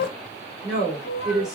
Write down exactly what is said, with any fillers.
No, it is